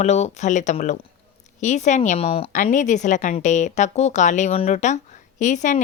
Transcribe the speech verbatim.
ఫలితములు. ఈశాన్యము అన్ని దిశల కంటే తక్కువ ఖాళీ ఉండుట, ఈశాన్య